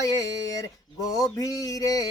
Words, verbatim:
গভীরে